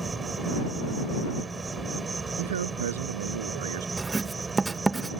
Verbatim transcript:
mais um.